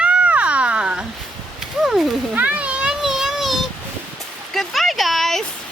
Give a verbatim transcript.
Bye, Annie, Annie. Goodbye, guys.